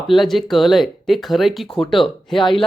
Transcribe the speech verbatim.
आपल्याला जे कळलंय ते खरंय की खोटं हे आईला